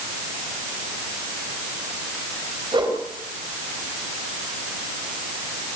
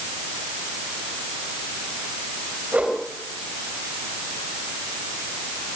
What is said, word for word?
(no speech)